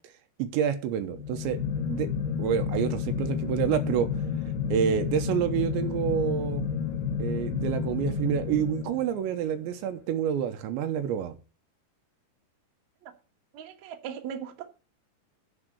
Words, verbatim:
y queda estupendo. Entonces, de, bueno, hay otros seis platos que podría hablar, pero eh, de eso es lo que yo tengo eh, de la comida filipina. ¿Y cómo es la comida tailandesa? Tengo una duda, jamás la he probado. No, mire que eh, me gustó.